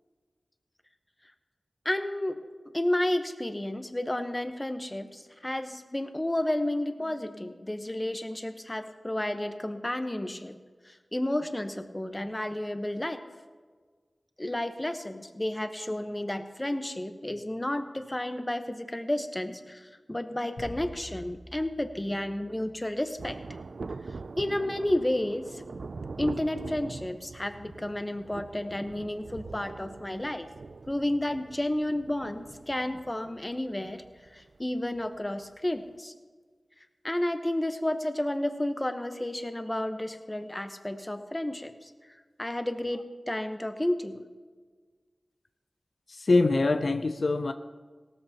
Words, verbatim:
And in my experience with online friendships has been overwhelmingly positive. These relationships have provided companionship, emotional support and valuable life life lessons. They have shown me that friendship is not defined by physical distance but by connection, empathy and mutual respect. In a many ways, internet friendships have become an important and meaningful part of my life, proving that genuine bonds can form anywhere, even across screens. And I think this was such a wonderful conversation about different aspects of friendships. I had a great time talking to you. Same here. Thank you so much.